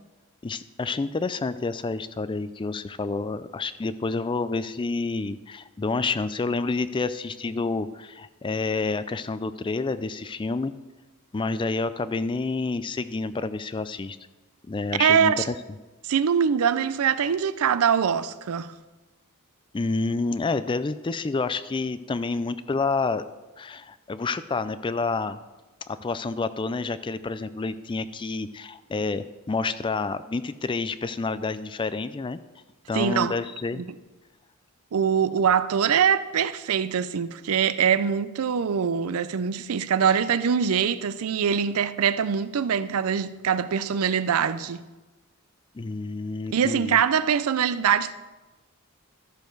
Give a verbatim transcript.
Es- Achei interessante essa história aí que você falou. Acho que depois eu vou ver se dou uma chance. Eu lembro de ter assistido é, a questão do trailer desse filme, mas daí eu acabei nem seguindo para ver se eu assisto. É, achei bem É, interessante. se não me engano, ele foi até indicado ao Oscar. Hum, é, deve ter sido, acho que também muito pela, eu vou chutar, né, pela atuação do ator, né, já que ele, por exemplo, ele tinha que é, mostrar vinte e três personalidades diferentes, né, Sim, então não. deve ser. O, o ator é perfeito, assim, porque é muito. Deve ser muito difícil. Cada hora ele tá de um jeito, assim, e ele interpreta muito bem cada, cada personalidade. Hum, E, assim, entendi. cada personalidade